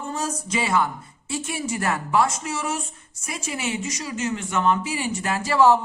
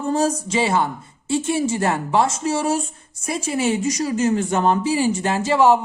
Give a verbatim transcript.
Ceyhan. İkinciden başlıyoruz. Seçeneği düşürdüğümüz zaman birinciden cevabı